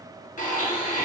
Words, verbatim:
(no speech)